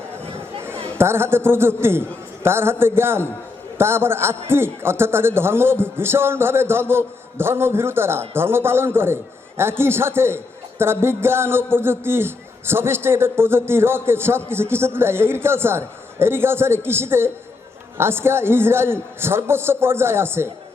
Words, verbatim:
তার হাতে প্রযুক্তি, তার হাতে জ্ঞান, তা আবার আত্মিক, অর্থাৎ তাদের ধর্ম ভীষণভাবে ধর্ম ধর্মভীরুতারা ধর্ম পালন করে। একই সাথে তারা বিজ্ঞান ও প্রযুক্তি, সফিস্টিকেটেড প্রযুক্তি, রকেট সব কিছু কিছুতে দেয়। এগ্রিকালচার এগ্রিকালচারে কৃষিতে আজকে ইসরায়েল সর্বোচ্চ পর্যায়ে আছে।